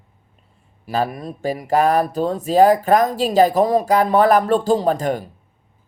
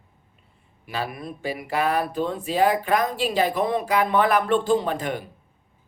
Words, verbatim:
นั้นเป็นการสูญเสียครั้งยิ่งใหญ่ของวงการหมอลำลูกทุ่งบันเทิง